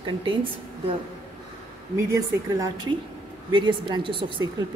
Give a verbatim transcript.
contains the median sacral artery, various branches of sacral